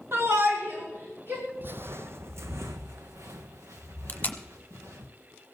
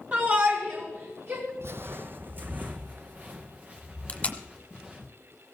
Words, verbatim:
How are you?